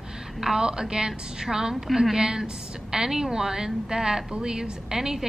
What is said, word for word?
out against Trump, mm-hmm. against anyone that believes anything